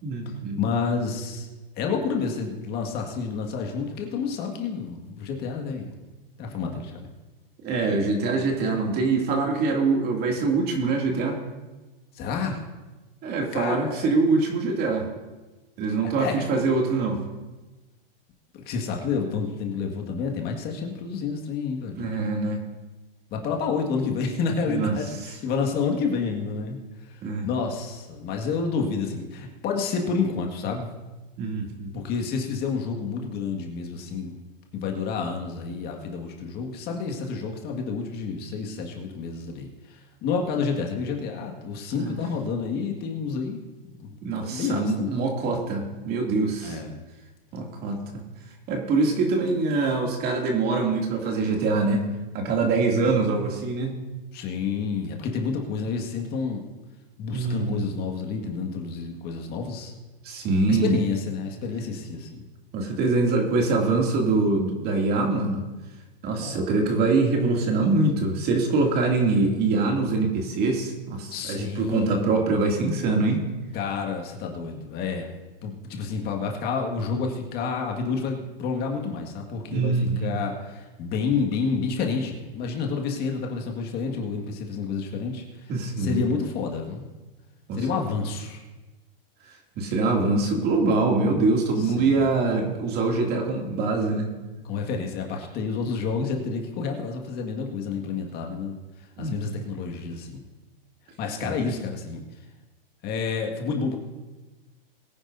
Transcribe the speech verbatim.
Uhum. Mas é loucura mesmo você lançar assim, lançar junto, porque todo mundo sabe que o G T A tem, tem a fama dele já, né? É, G T A, G T A não tem. Falaram que era o, vai ser o último, né, G T A? Será? É, falaram que seria o último G T A. Eles não estão a fim de fazer outro, não. Porque você sabe que levou, tem, levou também, tem mais de sete anos produzindo esse trem ainda. É, né? Vai pra lá pra oito ano que vem, na realidade. Nossa. E vai lançar o ano que vem ainda, né? É. Nossa, mas eu duvido assim. Pode ser por enquanto, sabe? Hum. Porque se eles fizerem um jogo muito grande mesmo assim, e vai durar anos aí, a vida útil do jogo, que sabe que certos jogos têm uma vida útil de seis, sete, oito meses ali. Não é o caso do G T A, você viu o G T A, o cinco tá rodando aí, tem uns aí. Nossa, mocota, meu Deus. É. Mocota. É por isso que também uh, os caras demoram muito pra fazer G T A, né? A cada dez anos, algo assim, né? Sim, é porque tem muita coisa, né? Eles sempre estão buscando coisas novas ali, tentando introduzir coisas novas. Sim. A experiência, né? A experiência em si, assim. Com certeza, com esse avanço do, do, da I A, mano, nossa, eu creio que vai revolucionar muito. Se eles colocarem I A nos N P Cs, nossa, acho que por conta própria vai ser insano, hein? Cara, você tá doido. É, tipo assim, vai ficar, o jogo vai ficar, a vida útil vai prolongar muito mais, sabe? Porque hum. vai ficar bem, bem, bem diferente. Imagina, toda vez que você entra, tá acontecendo coisa diferente, o N P C fazendo coisa diferente. Sim. Seria muito foda, viu? Seria um avanço. Seria um avanço global, meu Deus, todo mundo ia usar o G T A como base, né? Como referência, a partir daí os outros jogos já teria que correr atrás para fazer a mesma coisa, né? Implementar, né? As mesmas tecnologias, assim. Mas, cara, é isso, cara, assim. É, foi muito bom.